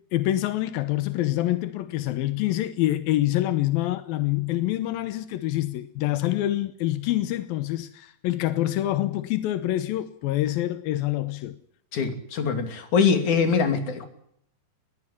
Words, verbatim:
He pensado en el catorce precisamente porque salió el quince y, e hice la misma, la, el mismo análisis que tú hiciste. Ya salió el, el quince, entonces el catorce baja un poquito de precio, puede ser esa la opción. Sí, súper bien. Oye, eh, mira, me está,